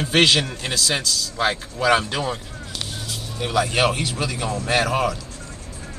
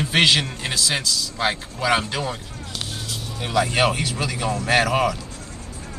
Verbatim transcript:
envision, in a sense, like what I'm doing. They were like, yo, he's really going mad hard.